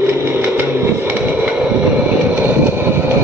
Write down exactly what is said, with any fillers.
(no speech)